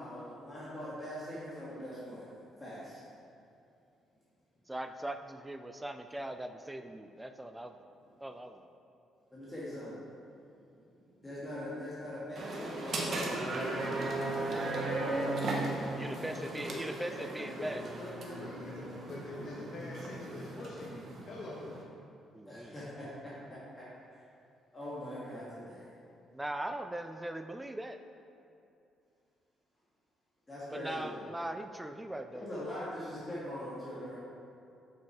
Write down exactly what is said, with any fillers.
Line about the bad seconds on the best one. Fast. So I, so I can just hear what Simon Cowell got to say to you. That's all I was. All I was. Let me tell you something. There's not a, there's not a bad. You're the best at being, you're the best at being bad. Oh my God. Now I don't necessarily believe that. That's but now, nah, he true. He right there. There's a lot of disrespect on him, too.